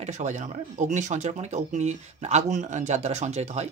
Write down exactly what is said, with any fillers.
এটা সবাই জানো আমরা। অগ্নি সঞ্চারক মানে কি, অগ্নি আগুন যার দ্বারা সঞ্চারিত হয়